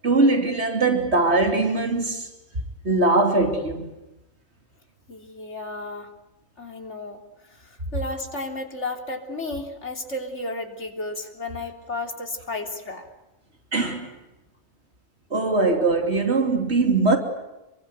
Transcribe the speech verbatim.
Too little and the dal demons laugh at you. Yeah, I know. Last time it laughed at me, I still hear it giggles when I pass the spice rack. Oh my god, you know, be much